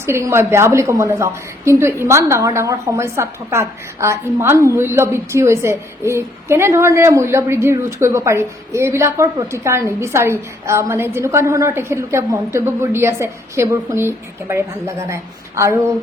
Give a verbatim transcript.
মই বেয়া বুলি ক'ব নাযাওঁ, কিন্তু ইমান ডাঙৰ ডাঙৰ সমস্যাত থকাত ইমান মূল্য বৃদ্ধি হৈছে, এই কেনেধৰণেৰে মূল্য বৃদ্ধি ৰোধ কৰিব পাৰি এইবিলাকৰ প্ৰতিকাৰ নিবিচাৰি মানে যেনেকুৱা ধৰণৰ তেখেতলোকে মন্তব্যবোৰ দি আছে সেইবোৰ শুনি একেবাৰে ভাল লগা নাই। আৰু